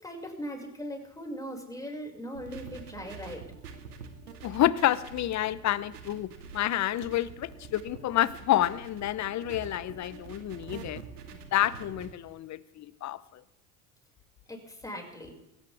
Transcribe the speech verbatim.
Kind of magical, like who knows? We will know only if we try, right? Oh, trust me, I'll panic too. My hands will twitch looking for my phone, and then I'll realize I don't need it. That moment alone would feel powerful. Exactly.